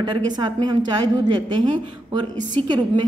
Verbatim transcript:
butter के साथ में हम चाय दूध लेते हैं और इसी के रूप में